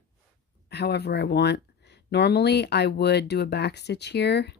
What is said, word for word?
however I want. Normally I would do a back stitch here